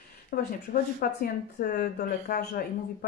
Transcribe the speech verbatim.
No właśnie, przychodzi pacjent do lekarza i mówi: